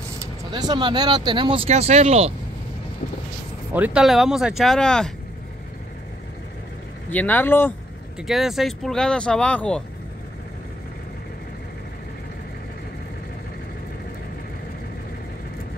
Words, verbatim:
De esa manera tenemos que hacerlo. Ahorita le vamos a echar a llenarlo, que quede seis pulgadas abajo.